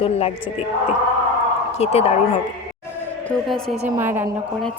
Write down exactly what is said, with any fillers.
সুন্দর লাগছে দেখতে, খেতে দারুণ হবে। তো গাছ এই যে মা রান্না করার